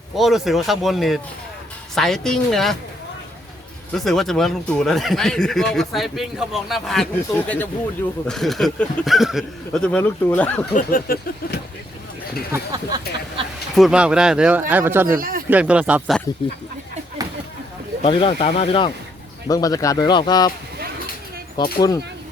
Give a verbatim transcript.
โอ้รู้สึกว่าข้างบนนี่ใสติ้งเลยนะรู้สึกว่าจะเหมือนลุงตู่แล้วไม่บอกว่าใสปิ้งเขาบอกหน้าผากลุงตู่แกจะพูดอยู่เราจะเหมือนลุงตู่แล้วพูดมากไม่ได้เดี๋ยวไอ้ปลาช่อนเครื่องโทรศัพท์ใส่ตอนพี่น้องตามมาพี่น้องเบิ่งบรรยากาศโดยรอบครับขอบคุณ